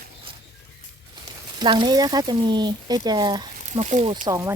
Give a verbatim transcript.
หลังนี้นะคะจะมีเอจะมากู้สองวัน